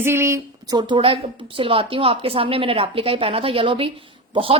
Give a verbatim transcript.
Easily थोड़ा सिलवाती हूँ आपके सामने। मैंने रेप्लिका ही पहना था, येलो भी बहुत